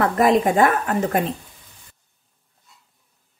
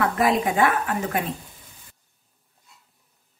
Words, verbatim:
మగ్గాలి కదా అందుకని.